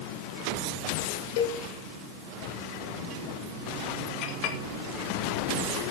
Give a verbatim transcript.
(no speech)